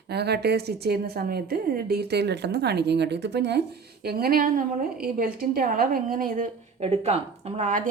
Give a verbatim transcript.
കട്ടയെ stitch ചെയ്യുന്ന സമയത്ത് detail ഇട്ടെന്ന് കാണിക്കാൻ കേട്ടോ. ഇതിപ്പോൾ ഞാൻ എങ്ങനെയാണ് നമ്മൾ ഈ ബെൽറ്റിൻ്റെ അളവ് എങ്ങനെ ഇത് എടുക്കാം, നമ്മൾ ആദ്യം